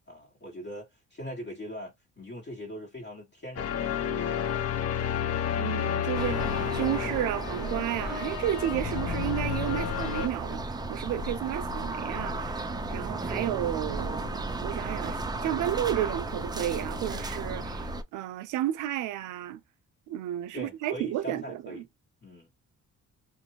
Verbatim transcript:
啊，我觉得现在这个阶段，你用这些都是非常的天然的。最近西红柿啊、黄瓜呀，哎，这个季节是不是应该也有买草莓苗呢？我是不是也可以种点草莓啊？然后还有，我想想，像豌豆这种可不可以啊？或者是，呃，香菜呀，嗯，是不是对，还挺多可以，香选择的？菜可以，嗯。